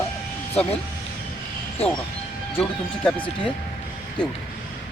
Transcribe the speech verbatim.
जमेल तेवढं, जेवढी तुमची कॅपॅसिटी आहे तेवढी.